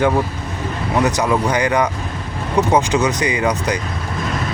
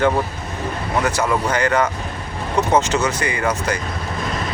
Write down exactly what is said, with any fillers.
যাবত আমাদের চালক ভাইয়েরা খুব কষ্ট করেছে এই রাস্তায়।